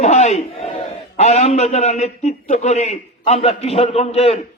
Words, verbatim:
ভাই আর আমরা যারা নেতৃত্ব করি আমরা কিশোরগঞ্জের